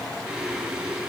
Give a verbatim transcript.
(no speech)